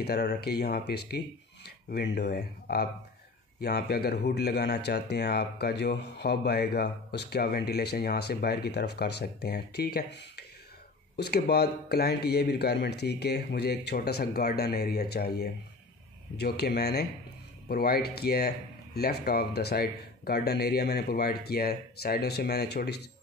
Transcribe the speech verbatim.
की तरह रखे। यहाँ पे इसकी विंडो है। आप यहाँ पे अगर हुड लगाना चाहते हैं, आपका जो हब आएगा उसका वेंटिलेशन यहाँ से बाहर की तरफ कर सकते हैं, ठीक है। उसके बाद क्लाइंट की ये भी रिक्वायरमेंट थी कि मुझे एक छोटा सा गार्डन एरिया चाहिए, जो कि मैंने प्रोवाइड किया है। Left of the side garden area मैंने प्रोवाइड किया है। साइडों से मैंने छोटी